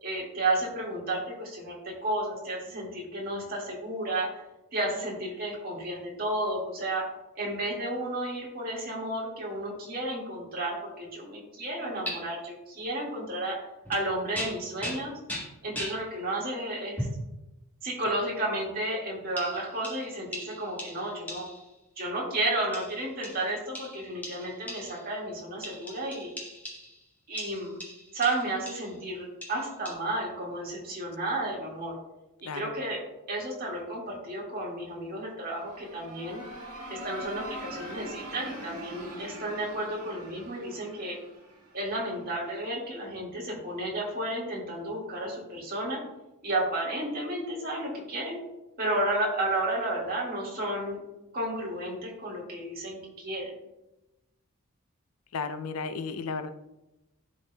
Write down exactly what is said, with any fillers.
eh, te hace preguntarte y cuestionarte cosas, te hace sentir que no estás segura, te hace sentir que desconfías de todo. O sea, en vez de uno ir por ese amor que uno quiere encontrar, porque yo me quiero enamorar, yo quiero encontrar a, al hombre de mis sueños, entonces lo que uno hace es psicológicamente empeorar las cosas y sentirse como que no, yo no, yo no quiero, no quiero intentar esto porque definitivamente me saca de mi zona segura y, y ¿sabes? Me hace sentir hasta mal, como decepcionada del amor. Y claro. Creo que eso hasta lo he compartido con mis amigos del trabajo que también están usando aplicaciones de citas y también están de acuerdo con lo mismo y dicen que es lamentable ver que la gente se pone allá afuera intentando buscar a su persona y aparentemente saben lo que quieren, pero a la, a la hora de la verdad no son congruentes con lo que dicen que quieren. Claro, mira, y, y la verdad